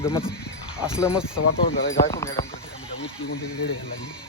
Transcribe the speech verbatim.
एकदमच असलं मस्त वातावरण झालं. गाय पण मॅडम इतकी कोणती रेडी घ्यायला लागली.